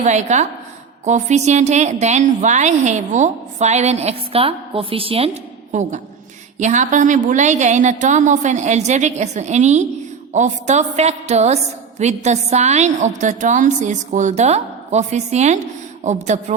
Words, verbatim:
Y का coefficient है, then y है वो फाइव एन x का कोफिशिएंट होगा। यहाँ पर हमें बोला गया इन a term of an algebraic expression any of the factors with the sign of the terms is called the coefficient of the